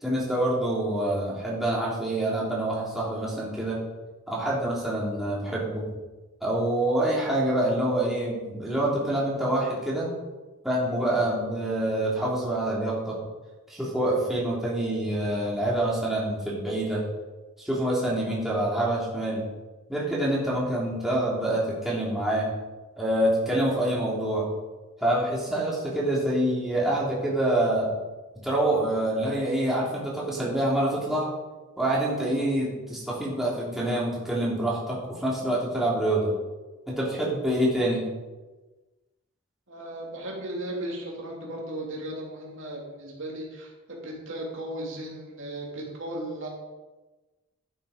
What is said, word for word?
التنس ده برضه آه، أحب أنا عارف إيه ألعب أنا واحد صاحبي مثلا كده، أو حد مثلا بحبه، أو أي حاجة بقى اللي هو إيه اللي هو أنت بتلعب أنت واحد كده فاهمه بقى، ب- تحافظ بقى على لياقتك، تشوفه واقف فين وتجي آه، لعبها مثلا في البعيدة، تشوفه مثلا يمين تبقى ألعبها شمال. غير كده إن أنت ممكن تقعد بقى تتكلم معاه، أه تتكلموا في أي موضوع. فبحسها يا اسطى كده زي قاعدة كده بتروق، آه، اللي هي إيه عارف أنت طاقة سلبية عمالة تطلع، وقاعد أنت إيه تستفيد بقى في الكلام وتتكلم براحتك وفي نفس الوقت تلعب رياضة. أنت بتحب إيه تاني؟ أه بحب لعب الشطرنج برضو، دي رياضة مهمة بالنسبة لي. بتقوي الذهن، آه، بتقوي